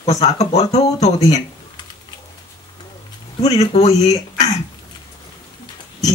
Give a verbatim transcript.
ko sa ka bol tho tho den tu ni ko hi